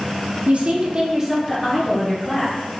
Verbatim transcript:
You seem to think yourself the idol of your class.